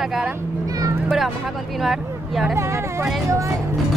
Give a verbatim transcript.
La cara, pero vamos a continuar y ahora, señores, con el museo.